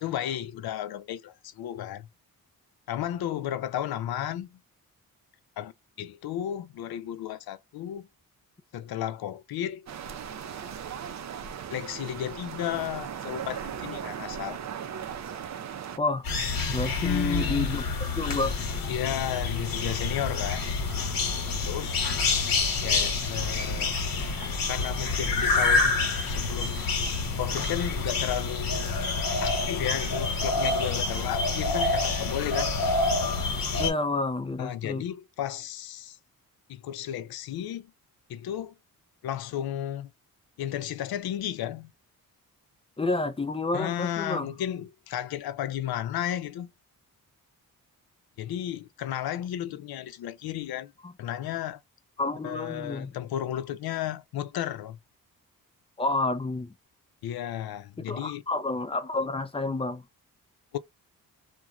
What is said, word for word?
Itu baik, udah udah baik lah, sembuh kan. Aman tuh berapa tahun aman. Habis itu dua ribu dua puluh satu setelah COVID seleksi Liga tiga Kabupaten sini kan asal. Wah, berarti di grup itu bang. Iya, Liga tiga senior kan. Terus ya eh, karena mungkin di tahun sebelum COVID kan nggak terlalu aktif ya, itu klubnya juga nggak terlalu aktif kan, karena nggak boleh kan. Iya bang. Nah, jadi pas ikut seleksi itu langsung intensitasnya tinggi kan? Iya tinggi banget pasti Nah, bang. mungkin kaget apa gimana ya gitu. Jadi kena lagi lututnya di sebelah kiri kan. Kenanya Kamu lagi. eh, tempurung lututnya muter. Waduh, Iya, itu jadi apa bang? Apa ngerasain bang?